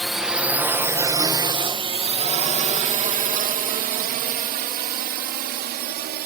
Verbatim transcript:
(no speech)